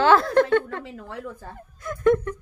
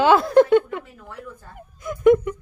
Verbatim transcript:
ไม่ดูแล้วไม่น้อยหรอกจ้ะ